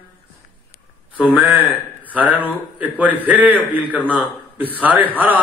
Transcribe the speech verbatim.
सो मैं सारिਆਂ ਨੂੰ ਇੱਕ ਵਾਰੀ फिर अपील करना भी सारे हर